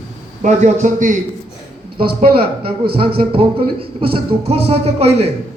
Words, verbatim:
ବା ଯିଏ ଅଛନ୍ତି ଦଶପଲ୍ଲା ତାଙ୍କୁ ସାଙ୍ଗେ ସାଙ୍ଗେ ଫୋନ୍ କଲି ସେ ଦୁଃଖ ସହିତ କହିଲେ